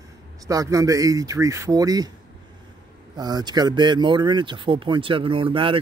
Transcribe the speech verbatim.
Stock number eighty-three forty. Uh, it's got a bad motor in it. It's a four point seven automatic.